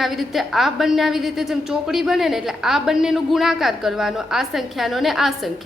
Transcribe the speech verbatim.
આવી રીતે આ બંને આવી રીતે જેમ ચોકડી બને ને એટલે આ બંનેનો ગુણાકાર કરવાનો, આ સંખ્યાનો ને આ સંખ્યા.